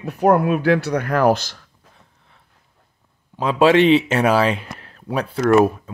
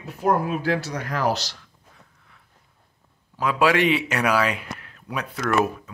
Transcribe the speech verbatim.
Before I moved into the house, my buddy and I went through